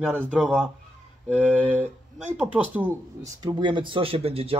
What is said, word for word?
w miarę zdrowa. No i po prostu spróbujemy, co się będzie działo.